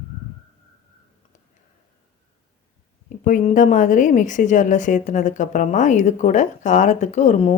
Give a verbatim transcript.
இப்போ இந்த மாதிரி மிக்ஸி ஜாரில் சேர்த்துனதுக்கப்புறமா இது கூட காரத்துக்கு ஒரு மூணு